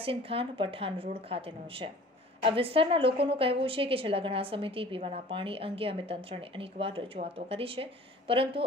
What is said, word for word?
Yasin Khan Pathan road ખાતેનો છે। આ વિસ્તારના લોકોનું કહેવું છે કે છેલ્લા ઘણા સમયથી પીવાના પાણી અંગે અમે તંત્રને અનેકવાર રજૂઆતો કરી છે, પરંતુ